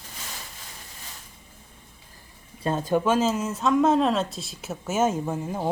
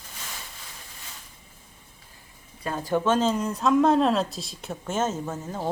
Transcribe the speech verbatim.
자, 저번에는 삼만 원어치 시켰고요. 이번에는